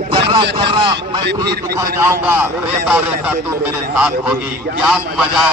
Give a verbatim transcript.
जरा जरा मैं फिर बिखर जाऊंगा, रेता रेता तू मेरे साथ होगी, क्या मजा